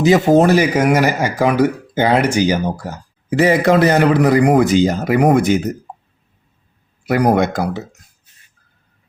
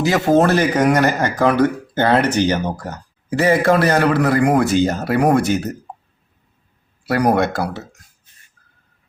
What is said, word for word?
പുതിയ ഫോണിലേക്ക് എങ്ങനെ അക്കൗണ്ട് ആഡ് ചെയ്യാൻ നോക്കുക. ഇതേ അക്കൗണ്ട് ഞാൻ ഇവിടുന്ന് റിമൂവ് ചെയ്യാം. റിമൂവ് ചെയ്ത് റിമൂവ് അക്കൗണ്ട്